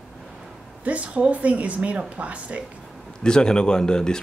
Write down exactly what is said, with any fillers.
This whole thing is made of plastic. This one cannot go under this